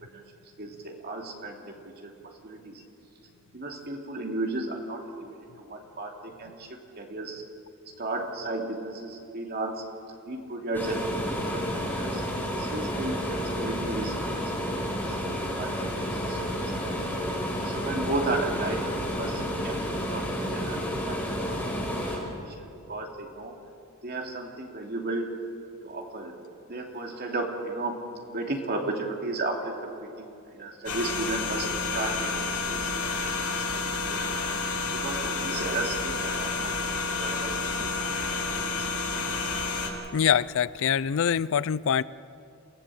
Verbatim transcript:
leadership skills, they all spread their future possibilities. You know, skillful individuals are not limited to one path. They can shift careers, start side businesses, freelance, lead projects, and contribute to others. This skill flexibility is indispensable in today's market. So when both are aligned, a person can become a general manager because they know they have something valuable to offer. Therefore, instead of you know waiting for opportunities after completing a study, student must start with because these errors Yeah, exactly. And another important point